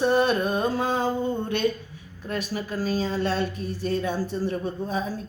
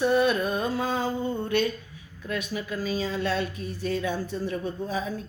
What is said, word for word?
શરમાવું રે. કૃષ્ણ કનૈયા લાલ કી જય. રામચંદ્ર ભગવાન